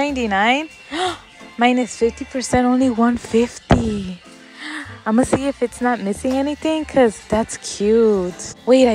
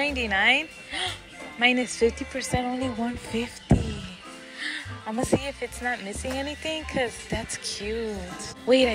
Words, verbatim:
ninety-nine minus fifty percent, only one fifty. I'm gonna see if it's not missing anything, because that's cute. Wait, I